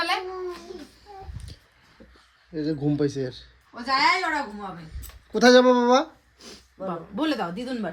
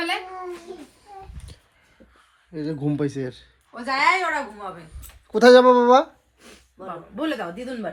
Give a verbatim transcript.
এই যে ঘুম পাইছে ও যায় ওরা ঘুমাবে কোথায় যাবো বাবা বলে দাও দিদুন